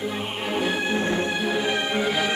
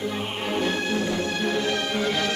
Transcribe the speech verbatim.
(no speech)